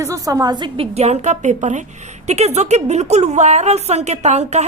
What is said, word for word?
जो सामाजिक विज्ञान का पेपर है, ठीक है, जो कि बिल्कुल वायरल संकेतांक का है।